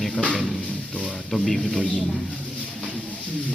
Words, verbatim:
นี่ก็เป็นตัวตัวบีคือตัวยิง